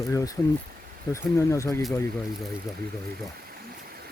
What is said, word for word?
요 손, 요 손녀 녀석 이거, 이거, 이거, 이거, 이거, 이거.